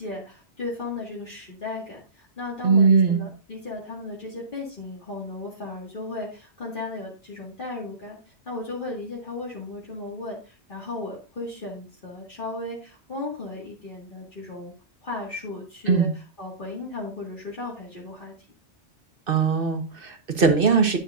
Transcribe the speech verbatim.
解对方的这个时代感。那当我理解嗯。了理解了他们的这些背景以后呢，我反而就会更加的有这种代入感，那我就会理解他为什么会这么问，然后我会选择稍微温和一点的这种话术去，嗯。呃，回应他们，或者说绕开这个话题。哦，怎么样是